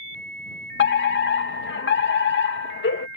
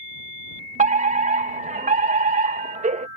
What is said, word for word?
(no speech)